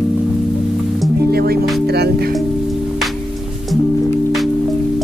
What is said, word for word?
Y le voy mostrando.